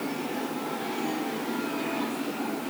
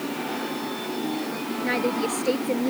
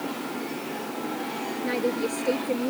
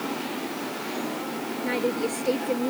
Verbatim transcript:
Neither the estates in the